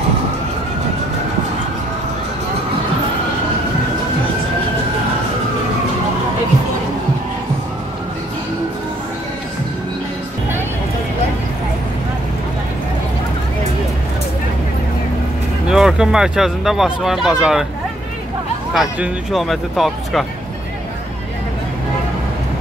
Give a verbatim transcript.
New York'un mərkəzində Vasmarin bazarı. səkkizinci kilometr Talkuçka.